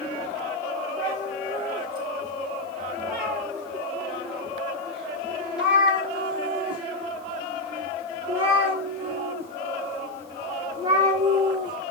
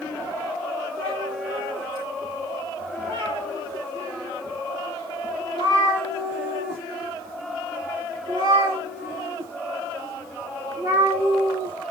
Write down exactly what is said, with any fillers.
(no speech)